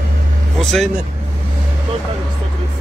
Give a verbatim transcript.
Hussein.